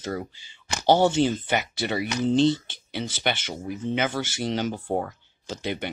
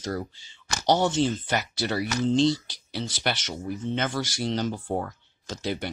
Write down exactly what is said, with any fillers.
through. All the infected are unique and special. We've never seen them before, but they've been